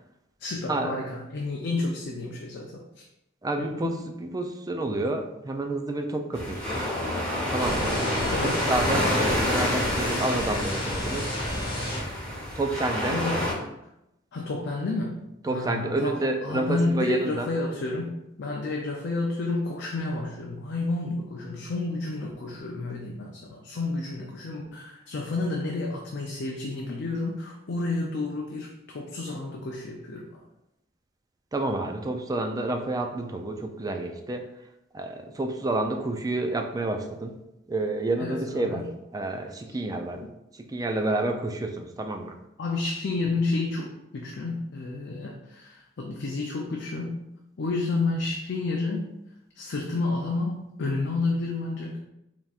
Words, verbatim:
Süper, Ha, harika. En iyi, en çok istediğim şey zaten. abi bir, poz, bir pozisyon oluyor. Hemen hızlı bir top kapıyorsun. Tamam mı? Rakip sahadan Fenerbahçe'nin al adamları yapıyorsunuz. Top sende. Ha, top bende mi? Top sende. Önünde Aa, Rafa ben Silva direkt yanında. Rafa'ya atıyorum. Ben direkt Rafa'ya atıyorum, koşmaya başlıyorum. Hayvan gibi koşuyorum. Son gücümle koşuyorum, öyle diyeyim ben sana. Son gücümle koşuyorum. Rafa'nın da nereye atmayı seveceğini biliyorum. Oraya doğru bir topsuz alanda koşu yapıyorum abi. Tamam abi. Topsuz alanda Rafa'ya attın topu. Çok güzel geçti. Ee, topsuz alanda koşuyu yapmaya başladın. Ee, yanında Evet da şey var. abi. Ee, Skriniar var. Skriniar'la beraber koşuyorsunuz, tamam mı? Abi Skriniar'ın şeyi çok güçlü. Ee, fiziği çok güçlü. O yüzden ben Skriniar'ı sırtıma alamam. Önüme alabilirim ancak.